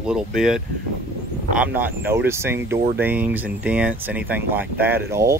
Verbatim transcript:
a little bit. I'm not noticing door dings and dents, anything like that at all.